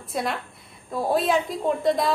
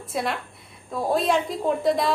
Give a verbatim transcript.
হচ্ছে না, তো ওই আর কি করতে দাও।